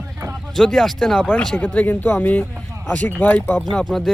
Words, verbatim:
যদি আসতে না পারেন সেক্ষেত্রে কিন্তু আমি আশিক ভাই পাবনা আপনাদের